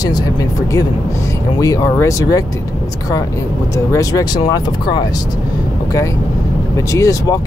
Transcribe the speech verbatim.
sins have been forgiven, and we are resurrected with Christ, with the resurrection life of Christ. Okay, but Jesus walked